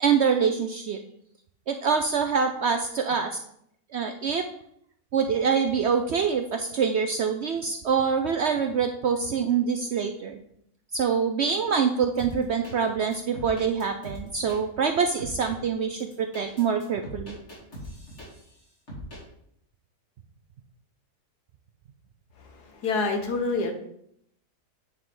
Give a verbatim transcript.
and the relationship. It also helps us to ask uh, if would I be okay if a stranger saw this, or will I regret posting this later? So, being mindful can prevent problems before they happen. So, privacy is something we should protect more carefully. Yeah, I totally agree.